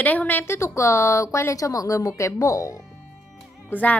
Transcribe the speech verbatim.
Ở đây hôm nay em tiếp tục uh, quay lên cho mọi người một cái bộ dàn